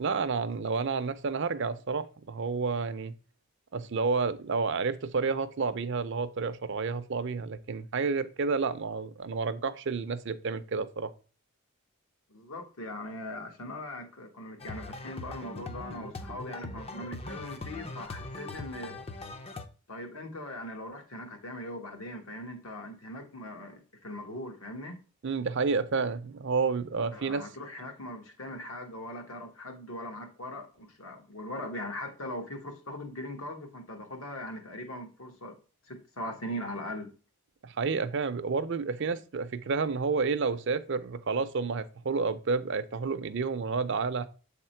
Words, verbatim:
لا انا عن لو انا عن نفسي انا هرجع الصراحه، اللي هو يعني اصل هو لو عرفت طريقه هطلع بيها، اللي هو الطريقه شرعيه هطلع بيها، لكن حاجه غير كده لا، ما انا ما رجحش الناس اللي بتعمل كده الصراحه. بالظبط يعني، عشان انا ك- كنا يعني فاتحين بقى الموضوع ده انا واصحابي يعني، فكنا بنتكلم فيه فحسيت ان طيب انت يعني لو رحت هناك هتعمل ايه وبعدين، فاهمني؟ انت انت هناك م- في المجهول، فاهمني؟ امم دي حقيقه فعلا، هو انت بيبقى في ناس. هتروح هناك ما مش هتعمل حاجه ولا تعرف حد ولا معاك ورق، مش والورق يعني حتى لو في فرصه تاخد الجرين كارد فانت هتاخدها يعني تقريبا فرصه ست سبع سنين على الاقل. حقيقه فعلا بيبقى برضه بيبقى في ناس بتبقى فكرها ان هو ايه، لو سافر خلاص هم هيفتحوا له ابواب، هيفتحوا له ايديهم، وان هو تعالى